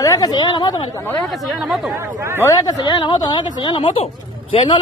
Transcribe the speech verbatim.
No deja que se lleve la moto, marica. No deja que se lleve la moto. No deja que se lleve la moto. No deja que se lleve la moto. Si él no